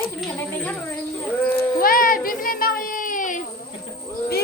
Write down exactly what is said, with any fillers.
Ouais, vive les mariés.